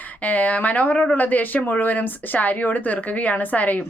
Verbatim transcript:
മനോഹരോടുള്ള ദേഷ്യം മുഴുവനും ശാരിയോട് തീർക്കുകയാണ് സരയും.